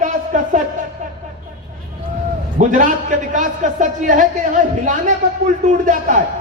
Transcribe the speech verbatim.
विकास का सच, गुजरात के विकास का सच यह है कि यहाँ हिलाने पर पुल टूट जाता है।